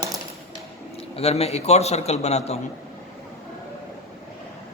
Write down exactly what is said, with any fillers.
अगर मैं एक और सर्कल बनाता हूँ,